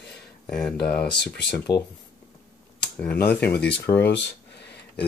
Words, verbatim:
and uh, super simple. And another thing with these Kuros